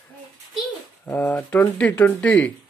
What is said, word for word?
Uh, twenty, twenty.